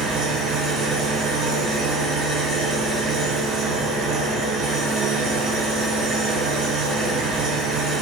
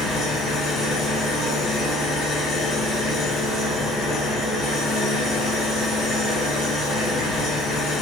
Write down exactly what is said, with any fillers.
(no speech)